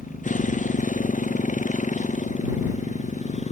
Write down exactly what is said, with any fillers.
(no speech)